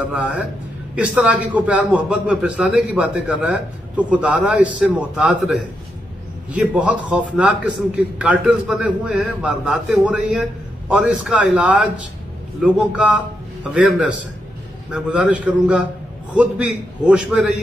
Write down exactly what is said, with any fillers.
कर रहा है, इस तरह की को प्यार मोहब्बत में फिसलाने की बातें कर रहा है, तो खुदारा इससे मोहतात रहे। ये बहुत खौफनाक किस्म के कार्टल्स बने हुए हैं, वारदातें हो रही हैं और इसका इलाज लोगों का अवेयरनेस है। मैं गुजारिश करूंगा खुद भी होश में रहिए।